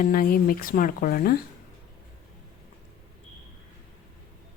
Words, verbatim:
ಚೆನ್ನಾಗಿ ಮಿಕ್ಸ್ ಮಾಡ್ಕೊಳ್ಳೋಣ.